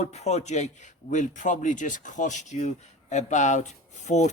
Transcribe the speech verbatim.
project will probably just cost you about four